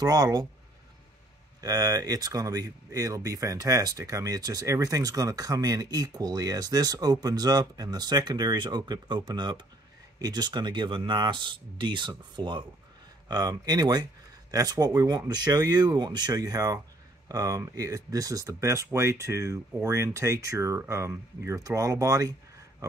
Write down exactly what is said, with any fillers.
throttle, uh, it's going to be, it'll be fantastic. I mean, it's just, everything's going to come in equally. As this opens up and the secondaries open, open up, it's just going to give a nice, decent flow. Um, anyway, that's what we're wanting to show you. We want to show you how um, it, this is the best way to orientate your, um, your throttle body.